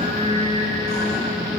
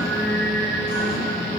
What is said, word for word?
(no speech)